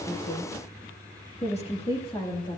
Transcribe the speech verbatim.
Thank you. There was complete silence